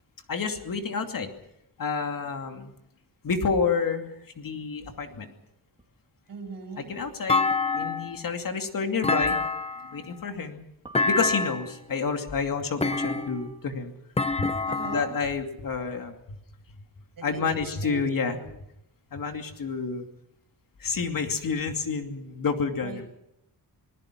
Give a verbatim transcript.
I just waiting outside um, before the apartment. I came outside in the sari-sari store nearby, waiting for him because he knows. I also I also mentioned to to him that Uh-huh. I've uh, That I you managed to mentioned. yeah I managed to see my experience in double Right. gaga.